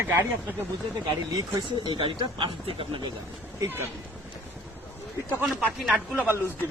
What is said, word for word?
গাড়ি আপনাকে বুঝতে যে গাড়ি লিক হয়েছে, এই গাড়িটা পাশ থেকে আপনাকে যাবে, এই কারণে তখন বাকি নাটগুলো আবার লুজ দিবে।